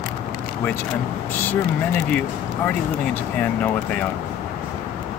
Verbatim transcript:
which I'm sure many of you already living in Japan know what they are.